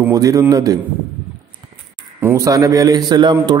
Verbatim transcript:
മുതിരുന്നത്. മൂസാ നബി അലൈഹിസ്സലാം